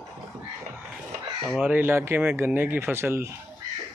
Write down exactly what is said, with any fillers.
हमारे इलाके में गन्ने की फसल